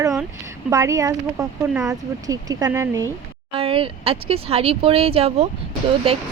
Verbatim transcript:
কারণ বাড়ি আসবো কখন না আসবো ঠিক ঠিকানা নেই। আর আজকে শাড়ি পরে যাব, তো দেখ